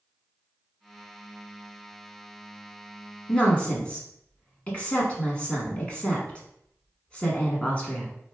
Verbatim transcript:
"Nonsense! Accept, my son, accept," said Anne of Austria.